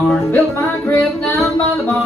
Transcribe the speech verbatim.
Built my crib down by the barn.